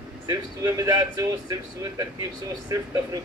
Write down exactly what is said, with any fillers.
सिर्फ सूए मिजाज से हो, सिर्फ सूए तरकीब से हो, सिर्फ तफरीक